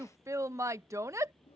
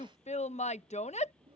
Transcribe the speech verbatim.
fill my donut?